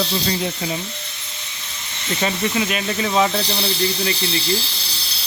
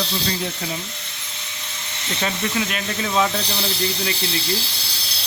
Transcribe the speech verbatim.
Proofing చేస్తున్నాం. ఈ కనిపిస్తున్న జాయింట్లకి వాటర్ అయితే మనకు దిగుతున్నాయి కిందికి.